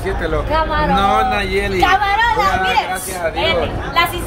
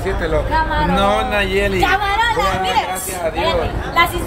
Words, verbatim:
Decírtelo. No, Nayeli. Camarola, mire. Gracias a Dios.